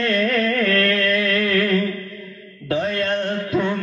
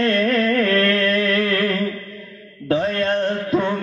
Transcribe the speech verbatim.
Dayal